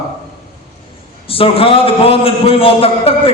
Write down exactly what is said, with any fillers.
सरकार department pui mo tak tak